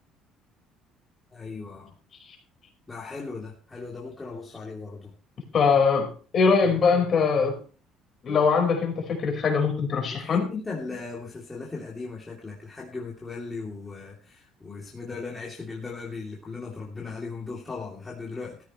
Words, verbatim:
ايوه. بقى حلو ده، حلو ده، ممكن ابص عليه برضه. فا ايه رايك بقى انت، لو عندك انت فكره حاجه ممكن ترشحها بتحب لي؟ انت المسلسلات القديمة شكلك، الحاج متولي و... واسمه ده، اللي انا عايش في جلباب ابي، اللي كلنا اتربينا عليهم دول طبعا لحد دلوقتي.